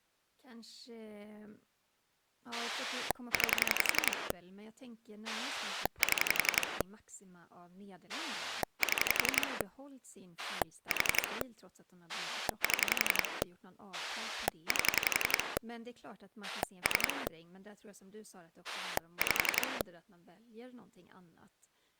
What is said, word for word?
Kanske, ja, jag försöker komma på ett exempel, men jag tänker närmast på Maxima av Nederländerna. Hon har behållit sin färgstarka stil trots att hon har blivit klockan och inte gjort någon avtal på det. Men det är klart att man kan se en förändring, men där tror jag som du sa att det också handlar om ålder, att man väljer någonting annat.